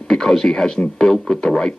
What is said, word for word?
because he hasn't built with the right